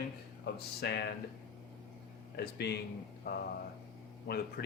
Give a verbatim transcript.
Of sand as being uh, one of the pretty